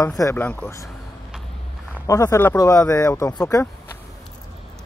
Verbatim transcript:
Balance de blancos. Vamos a hacer la prueba de autoenfoque.